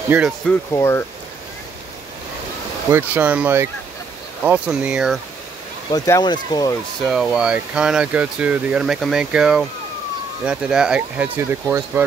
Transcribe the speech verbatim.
near the food court, which I'm like also near, but that one is closed. So I kind of go to the Yermeco, and after that I head to the Corus Brothers.